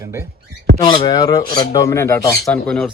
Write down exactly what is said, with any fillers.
നമ്മളെ വേറൊരു red dominant ആട്ടോ സൺകുനൂർ